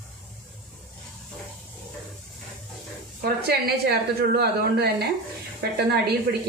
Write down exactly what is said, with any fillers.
കുറച്ച് എണ്ണ ചേർത്തിട്ടുള്ളൂ, അതുകൊണ്ട് തന്നെ പെട്ടെന്ന് അടിയിൽ പിടിക്കും.